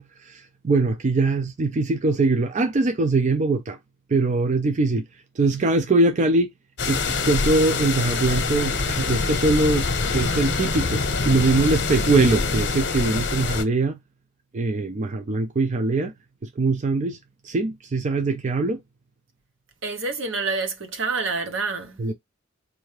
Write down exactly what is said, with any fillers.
Bueno, aquí ya es difícil conseguirlo. Antes se conseguía en Bogotá, pero ahora es difícil. Entonces cada vez que voy a Cali, compro el raja blanco de este pueblo, que es el típico. Y lo mismo el espejuelo, que es el que viene con jalea, eh, majar blanco y jalea, que es como un sándwich. ¿Sí? ¿Sí sabes de qué hablo? Ese sí no lo había escuchado, la verdad.